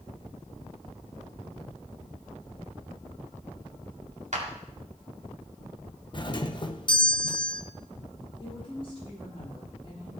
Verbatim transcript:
He refused to be remembered in